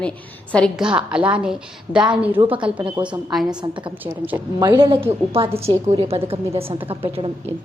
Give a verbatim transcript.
సరిగ్గా అలానే దాని రూపకల్పన కోసం ఆయన సంతకం చేయడం జరిగింది. మహిళలకి ఉపాధి చేకూరే పథకం మీద సంతకం పెట్టడం